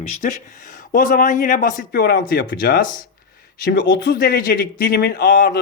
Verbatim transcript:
verilmiştir. O zaman yine basit bir orantı yapacağız. Şimdi otuz derecelik dilimin ağırlığı